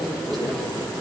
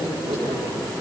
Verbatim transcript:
(no speech)